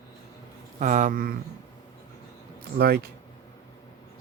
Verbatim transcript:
Um, like